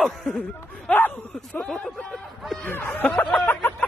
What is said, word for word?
Oh!